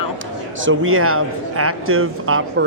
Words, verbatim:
So we have active operations.